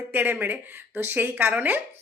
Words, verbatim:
তেড়ে মেরে। তো সেই কারণে